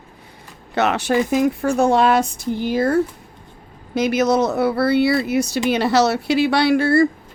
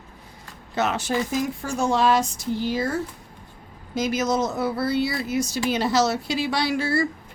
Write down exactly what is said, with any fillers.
gosh, I think for the last year, maybe a little over a year. It used to be in a Hello Kitty binder.